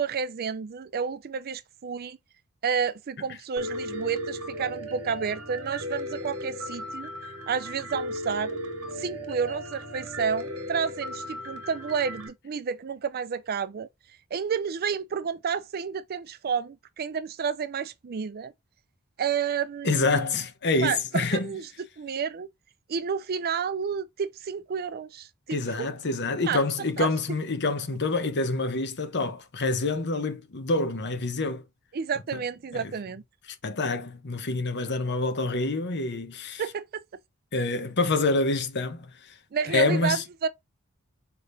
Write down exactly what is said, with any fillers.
a Resende, a última vez que fui, uh, fui com pessoas lisboetas que ficaram de boca aberta. Nós vamos a qualquer sítio, às vezes almoçar, cinco euros a refeição, trazem-nos tipo um tabuleiro de comida que nunca mais acaba. Ainda nos vêm perguntar se ainda temos fome, porque ainda nos trazem mais comida. Um, Exato, é pá, isso. Estamos de comer e no final, tipo cinco euros. Tipo, exato, exato. E ah, come-se e come-se, e come-se muito bem. E tens uma vista top. Resende ali de Douro, não é? Viseu. Exatamente, exatamente. É, espetáculo. No fim ainda vais dar uma volta ao Rio e eh, para fazer a digestão. Na É, realidade, mas